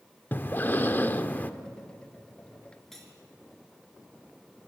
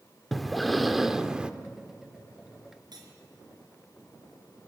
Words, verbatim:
(no speech)